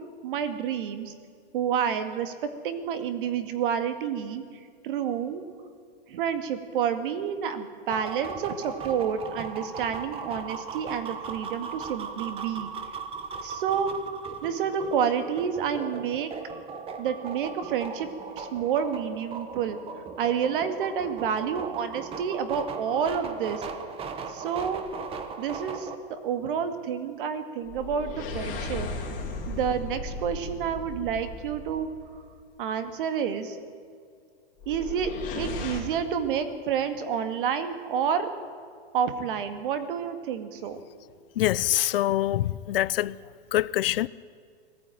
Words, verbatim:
my dreams while respecting my individuality. True friendship for me in a balance of support, understanding, honesty, and the freedom to simply be. So these are the qualities I make that make a friendships more meaningful. I realize that I value honesty above all of this. So this is the overall thing I think about the friendship. The next question I would like you to answer is is it it easier to make friends online or offline? What do you think so? Yes, so that's a good question.